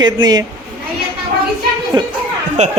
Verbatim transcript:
खेत नहीं है।